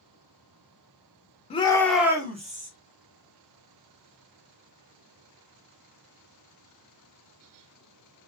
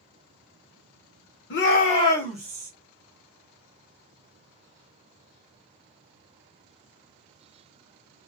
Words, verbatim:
Loose!